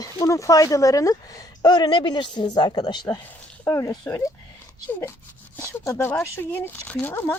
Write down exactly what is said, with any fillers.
bunun faydalarını öğrenebilirsiniz arkadaşlar. Öyle söyleyeyim. Şimdi şurada da var. Şu yeni çıkıyor ama